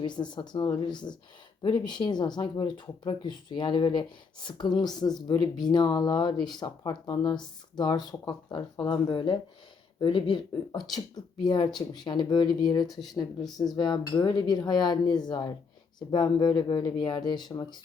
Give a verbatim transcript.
birisini satın alabilirsiniz. Böyle bir şeyiniz var. Sanki böyle toprak üstü. Yani böyle sıkılmışsınız. Böyle binalar, işte apartmanlar, dar sokaklar falan böyle. Öyle bir açıklık bir yer çıkmış. Yani böyle bir yere taşınabilirsiniz veya böyle bir hayaliniz var. İşte ben böyle böyle bir yerde yaşamak istiyorum.